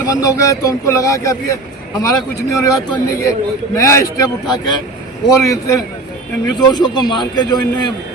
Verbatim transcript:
बंद हो गए तो उनको लगा कि अभी हमारा कुछ नहीं हो रहा, तो इन्हें ये नया स्टेप उठा के और निर्दोषों को मार के जो इन्हें